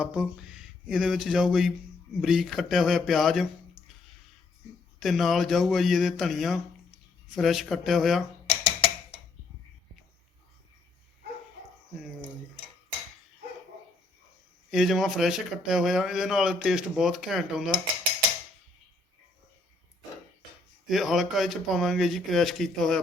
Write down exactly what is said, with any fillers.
Cup ਇਹਦੇ ਵਿੱਚ ਜਾਊਗਾ ਜੀ ਬਰੀਕ ਕੱਟਿਆ ਹੋਇਆ ਪਿਆਜ਼ ਤੇ ਨਾਲ ਜਾਊਗਾ ਜੀ ਇਹਦੇ ਧਨੀਆ ਫਰੈਸ਼ ਕੱਟਿਆ ਹੋਇਆ। ਇਹ ਜਮਾ ਫਰੈਸ਼ ਕੱਟਿਆ ਹੋਇਆ, ਇਹਦੇ ਨਾਲ ਟੇਸਟ ਬਹੁਤ ਘੈਂਟ ਆਉਂਦਾ। ਤੇ ਹਲਕਾ ਇਹ 'ਚ ਪਾਵਾਂਗੇ ਜੀ ਕ੍ਰੈਸ਼ ਕੀਤਾ ਹੋਇਆ